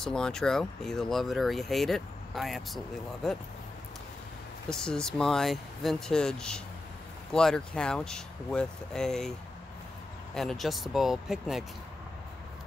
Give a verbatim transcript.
Cilantro. You either love it or you hate it. I absolutely love it. This is my vintage glider couch with a an adjustable picnic